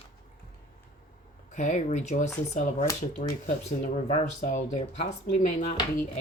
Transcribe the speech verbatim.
Okay, rejoice in celebration, three cups in the reverse. So there possibly may not be